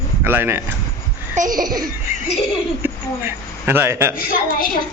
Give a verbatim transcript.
อะไรเนี่ยอะไรอะอะไรอะ